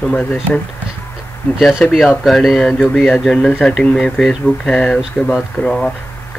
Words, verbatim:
customization जैसे भी आप कर रहे हैं, जो भी है जनरल सेटिंग में फेसबुक है, उसके बाद